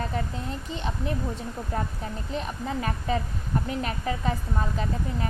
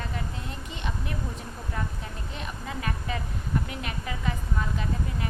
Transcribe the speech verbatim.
क्या करते हैं कि अपने भोजन को प्राप्त करने के लिए अपना नेक्टर अपने नेक्टर का इस्तेमाल करते हैं। अपने